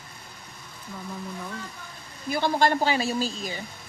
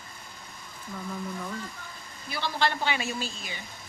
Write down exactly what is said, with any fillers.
Mama mo na ulit. Yung kamukha lang po kayo na yung may ear.